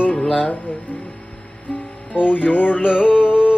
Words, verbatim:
love, oh your love